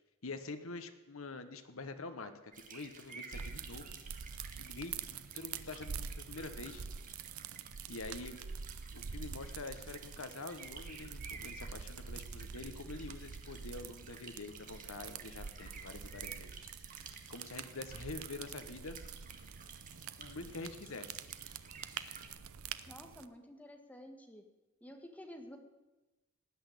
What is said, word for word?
E é sempre uma, uma descoberta traumática. Tipo, ei, tô vendo isso aqui de novo. Ninguém, todo mundo tá achando que foi a primeira vez. E aí, o filme mostra a história de um casal, de um homem, como ele se apaixona pela esposa dele e como ele usa esse poder ao longo da vida dele pra voltar e viajar no tempo, várias e várias vezes. Como se a gente pudesse reviver nossa vida no momento que a gente quisesse. Nossa, muito interessante. E o que que eles